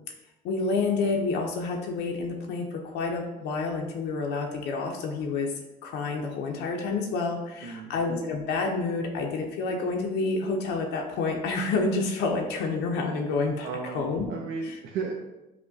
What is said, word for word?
We landed, we also had to wait in the plane for quite a while until we were allowed to get off, so he was crying the whole entire time as well. I was in a bad mood, I didn't feel like going to the hotel at that point, I really just felt like turning around and going back home. Um, I mean